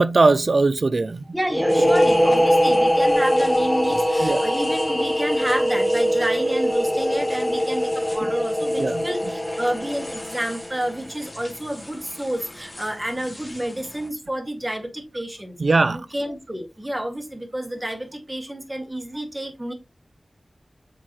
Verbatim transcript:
Patas also there. Yeah, yeah, surely. Obviously, we can have the neem leaves. Yeah, Uh, even we can have that by drying and roasting it, and we can make a powder also, which yeah, will uh, be an example, which is also a good source uh, and a good medicines for the diabetic patients. yeah. You can say, yeah, obviously, because the diabetic patients can easily take neem